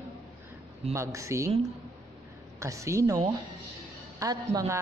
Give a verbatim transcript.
magsing, kasino, at mga